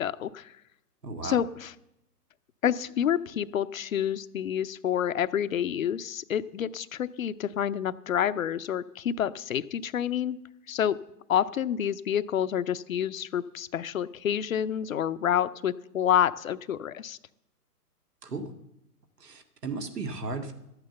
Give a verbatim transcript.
go. Oh, wow. So, as fewer people choose these for everyday use, it gets tricky to find enough drivers or keep up safety training. So, often these vehicles are just used for special occasions or routes with lots of tourists. Cool. It must be hard